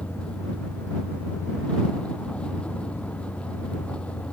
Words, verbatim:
(no speech)